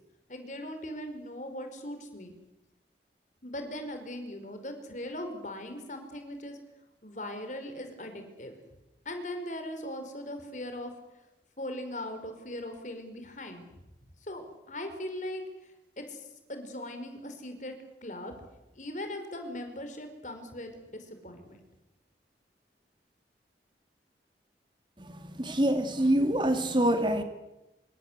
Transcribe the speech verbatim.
Like they don't even know what suits me. But then again, you know, the thrill of buying something which is viral is addictive. And then there is also the fear of falling out or fear of feeling behind. So I feel like it's a joining a secret club, even if the membership comes with disappointment. Yes, you are so right.